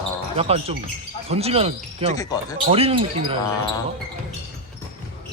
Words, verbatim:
아. 약간 좀 던지면 그냥 찍힐 것 같아? 버리는 느낌이라 해야 되나? 아.